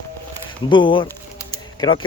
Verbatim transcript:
buon. Creo que